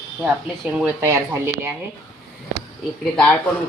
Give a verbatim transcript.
हे आपले शेंगुळे तयार झालेले आहेत. इकडे डाळ पण